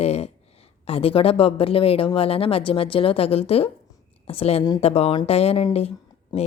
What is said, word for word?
అది కూడా బొబ్బర్లు వేయడం వలన మధ్య మధ్యలో తగులుతూ అసలు ఎంత బాగుంటాయోనండి.